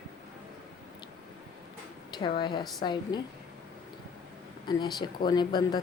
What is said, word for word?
ठेवा ह्या साईडने आणि असे कोणे बंद